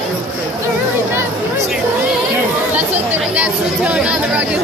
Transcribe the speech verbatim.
That's what they're, that's what's going on the Rocky